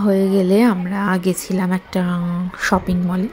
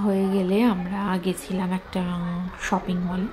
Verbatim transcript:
হয়ে গেলে আমরা গেছিলাম একটা শপিং মলে।